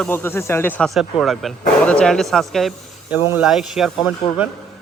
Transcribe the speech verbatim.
বলতেছি চ্যানেলটি সাবস্ক্রাইব করে রাখবেন। আমাদের চ্যানেলটি সাবস্ক্রাইব এবং লাইক শেয়ার কমেন্ট করবেন।